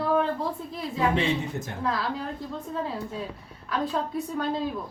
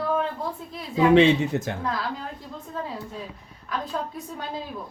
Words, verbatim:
তো ওরে বলছি কি যে আমি দিতে চাই না, আমি ওরে কি বলছি জানেন যে আমি সবকিছু মাইনে নিব।